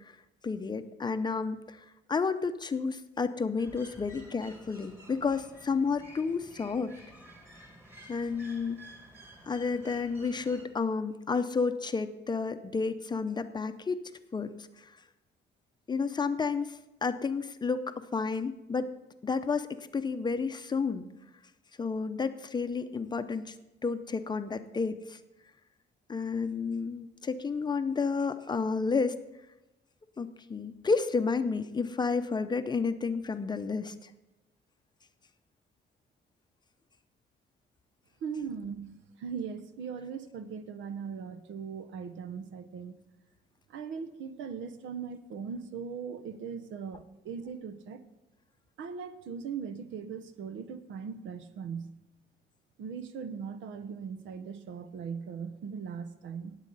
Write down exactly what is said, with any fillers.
period. And um, I want to choose uh, tomatoes very carefully because some are too soft. And other than we should um, also check the dates on the packaged foods. You know, sometimes uh, things look fine, but that was expiry very soon. So that's really important to check on the dates. And checking on the uh, list. Okay, please remind me if I forget anything from the list. Hmm. Yes, we always forget one or uh, two items, I think. I will keep the list on my phone so it is uh, easy to check. I like choosing vegetables slowly to find fresh ones. We should not argue inside the shop like uh, the last time.